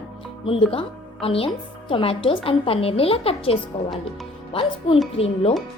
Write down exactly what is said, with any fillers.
ముందుగా onions, tomatoes and పన్నీర్ని ఇలా cut చేసుకోవాలి. One spoon క్రీమ్లో